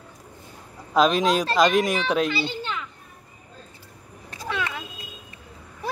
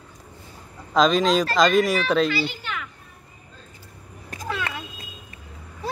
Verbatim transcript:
अभी नहीं अभी नहीं उतरेगी।